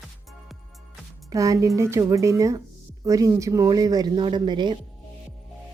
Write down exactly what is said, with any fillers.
പ്ലാന്റിൻ്റെ ചുവടിന് ഒരു ഇഞ്ച് മുകളിൽ വരുന്നോടം വരെ